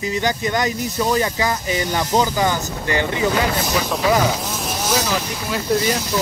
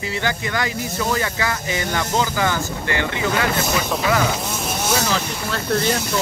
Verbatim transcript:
Actividad que da inicio hoy acá en las bordas del río Grande en Puerto Parada. Bueno, aquí con este viento